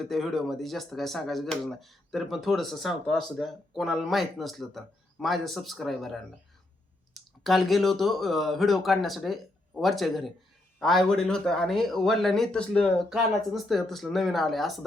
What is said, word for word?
त्या व्हिडिओमध्ये जास्त काय सांगायची गरज नाही, तरी पण थोडंसं सांगतो असू द्या कोणाला माहीत नसलं तर माझ्या सबस्क्रायबरांना. काल गेलो होतो व्हिडिओ काढण्यासाठी वरच्या घरी, आई वडील होतं आणि वडिलांनी तसलं कानाचं नसतं तसलं नवीन आलं असं